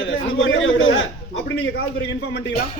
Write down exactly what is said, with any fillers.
அப்படி நீங்க காவல்துறைக்கு இன்ஃபார்ம் பண்ணிட்டீங்களா?